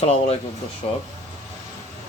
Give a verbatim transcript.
আসসালামু আলাইকুম দর্শক,